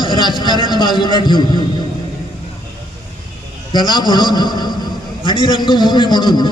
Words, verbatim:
राजकारण बाजूला ठेवून कला म्हणून आणि रंगभूमी म्हणून